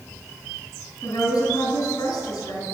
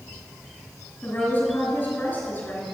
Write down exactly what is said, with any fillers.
The rose of Husband's first is ready.